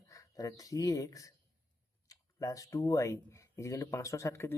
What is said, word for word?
তাহলে three x plus two Y is equal two পাঁচশো ষাটকে